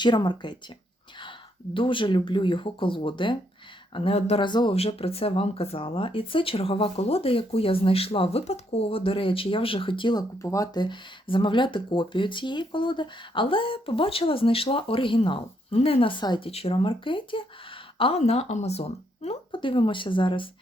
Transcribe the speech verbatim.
Щира Маркетті. Дуже люблю його колоди. Неодноразово вже про це вам казала. І це чергова колода, яку я знайшла випадково, до речі. Я вже хотіла купувати, замовляти копію цієї колоди, але побачила, знайшла оригінал. Не на сайті Щира Маркетті, а на Amazon. Ну, подивимося зараз.